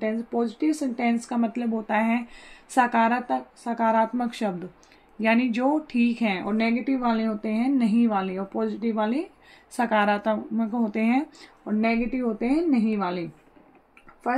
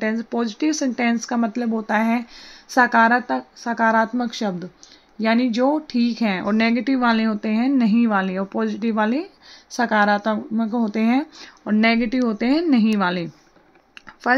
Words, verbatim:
Tense. Positive sentence का मतलब होता है सकारात्मक सकारात्मक शब्द, यानी जो ठीक हैं, और नेगेटिव वाले होते हैं नहीं वाले, और पॉजिटिव वाले सकारात्मक होते हैं और नेगेटिव होते हैं नहीं वाले।